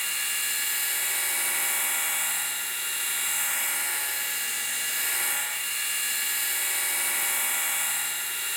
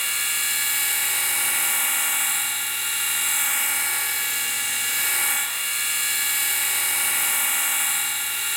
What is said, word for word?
(no speech)